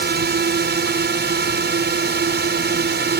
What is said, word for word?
(no speech)